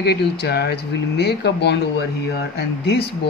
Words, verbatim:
negative charge will make a bond over here, and this bond